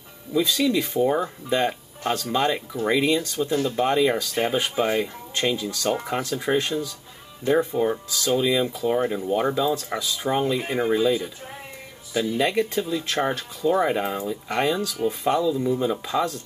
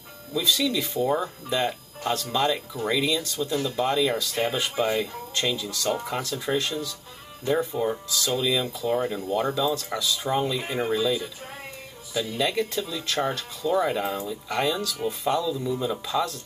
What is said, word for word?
We've seen before that osmotic gradients within the body are established by changing salt concentrations. Therefore, sodium, chloride, and water balance are strongly interrelated. The negatively charged chloride ions will follow the movement of positive